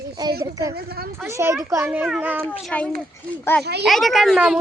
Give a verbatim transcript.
এই দেখেন সেই দোকানের নাম শাইন। এই দেখেন মামু